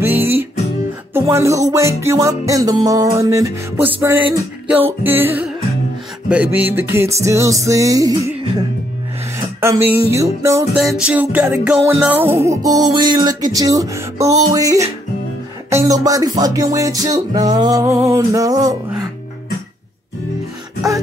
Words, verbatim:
be the one who wake you up in the morning, whisper in your ear, baby, the kids still sleep. I mean, you know that you got it going on. Ooh, we look at you. Ooh, we ain't nobody fucking with you. No, no.